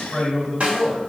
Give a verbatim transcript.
spreading over the floor.